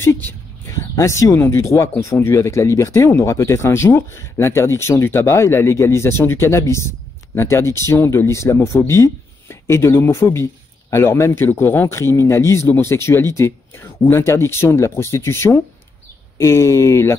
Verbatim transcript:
scientifique. Ainsi, au nom du droit confondu avec la liberté, on aura peut-être un jour l'interdiction du tabac et la légalisation du cannabis, l'interdiction de l'islamophobie et de l'homophobie, alors même que le Coran criminalise l'homosexualité, ou l'interdiction de la prostitution et la